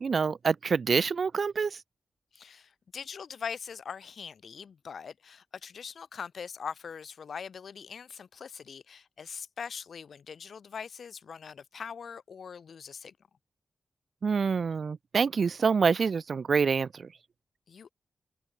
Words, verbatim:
You know, a traditional compass? Digital devices are handy, but a traditional compass offers reliability and simplicity, especially when digital devices run out of power or lose a signal. Hmm. Thank you so much. These are some great answers. You